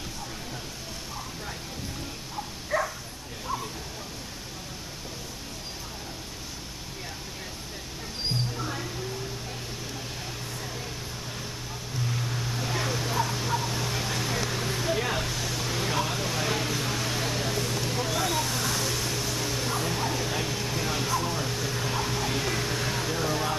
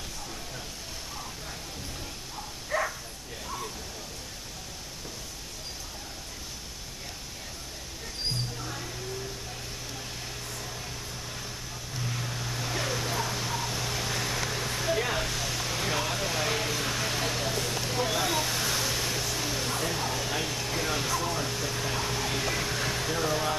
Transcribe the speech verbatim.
There are a lot